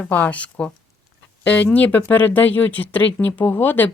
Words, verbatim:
важко. Ніби передають три дні погоди,